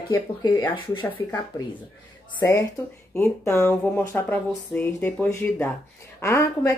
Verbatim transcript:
Aqui é porque a Xuxa fica presa, certo? Então, vou mostrar pra vocês depois de dar. Ah, como é